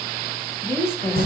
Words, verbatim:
This